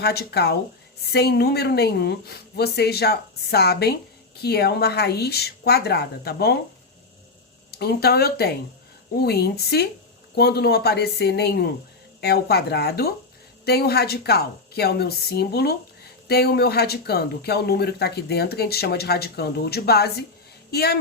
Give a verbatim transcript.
radical, sem número nenhum, vocês já sabem que é uma raiz quadrada, tá bom? Então, eu tenho o índice, quando não aparecer nenhum, é o quadrado. Tenho o radical, que é o meu símbolo. Tenho o meu radicando, que é o número que tá aqui dentro, que a gente chama de radicando ou de base. E a